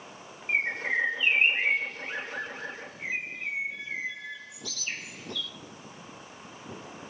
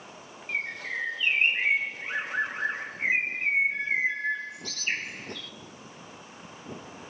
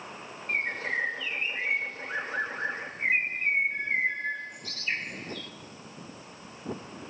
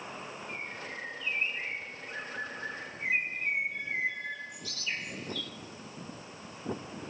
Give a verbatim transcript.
(no speech)